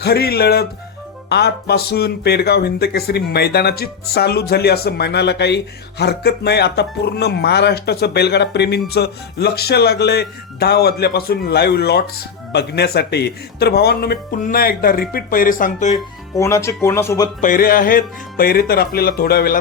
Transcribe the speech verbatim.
खरी लढत आजपासून पेडगाव हिंद केसरी मैदानाची चालू झाली असं म्हणायला काही हरकत नाही. आता पूर्ण महाराष्ट्राचं बैलगाडा प्रेमींचं लक्ष लागलंय दहा वाजल्यापासून लाईव्ह लॉट्स बघण्यासाठी. तर भावांनो, मी पुन्हा एकदा रिपीट पैरे सांगतोय, कोणाचे कोणासोबत पैरे आहेत. पैरे तर आपल्याला थोड्या वेळात